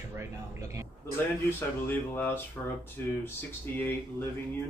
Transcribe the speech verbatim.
Right now I'm looking. The land use, I believe, allows for up to sixty-eight living units.